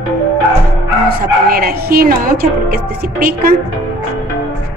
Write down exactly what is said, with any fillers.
Vamos a poner ají, no mucha porque este sí pica.